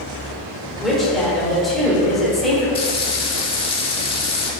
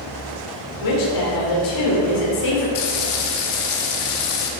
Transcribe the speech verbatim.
Which then of the two is it safer?